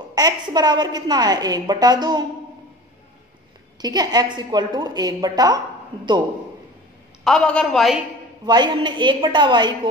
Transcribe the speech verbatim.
X बराबर कितना है, एक बटा दो। ठीक है, एक्स इक्वल टू एक बटा दो। अब अगर वाई वाई हमने एक बटा वाई को